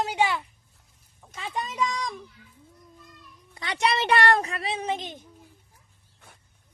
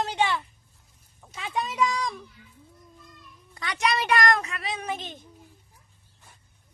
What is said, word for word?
মিঠা কাঁচা মিঠা কাঁচা মিঠা খাবেন নাকি?